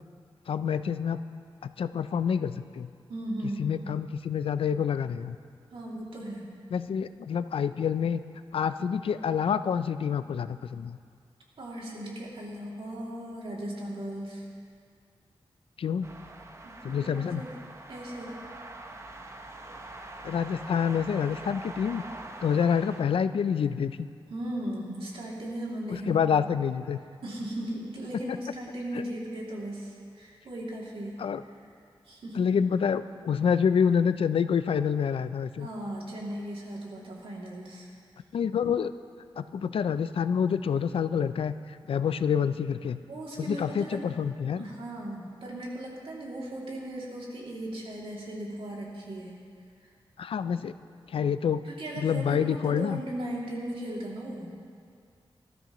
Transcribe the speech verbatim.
सब मैचेस में आप अच्छा परफॉर्म नहीं कर सकते, हम्म किसी हम्म, में कम किसी में ज्यादा ये तो लगा रहेगा। हाँ वो तो है। वैसे मतलब आईपीएल में आरसीबी के अलावा कौन सी टीम आपको ज्यादा पसंद है? आरसीबी के अलावा राजस्थान रॉयल्स। क्यों? संजू सैमसन? ऐसे ऐसे ही। राजस्थान, वैसे राजस्थान की टीम दो हज़ार आठ का पहला आईपीएल ही जीत गई थी। हम्म स्टार्टिंग में उन्होंने उसके बाद आज तक नहीं जीते। लेकिन वो स्टार्टिंग में जीत गए तो बस वही काफी है। और लेकिन पता है, उस मैच में भी उन्होंने चेन्नई को ही फाइनल में हराया था वैसे। हाँ चेन्नई के साथ हुआ था फाइनल्स। अच्छा इस बार वो, आपको पता है राजस्थान में वो जो चौदह साल का लड़का है वैभव सूर्यवंशी करके, वो उसने उसने मेरे काफी को अच्छा लग परफॉर्म किया यार। हाँ पर मेरे को लगता नहीं वो फोर्टीन ईयर्स का उसकी एज शायद ऐसे लिखवा रखी है। हाँ वैसे खैर ये तो क्योंकि अगर मतलब देखो बाय तो डिफॉल्ट मतलब ना। अंडर नाइनटीन में खेलता ना वो।